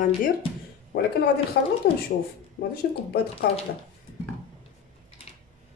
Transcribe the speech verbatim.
غندير، ولكن غادي نخلط ونشوف، ما غاديش نكب هاد القارص.